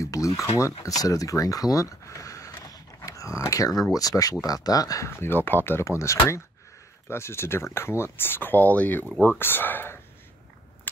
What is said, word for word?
blue coolant instead of the green coolant. Uh, I can't remember what's special about that. Maybe I'll pop that up on the screen. But that's just a different coolant. It's quality, it works.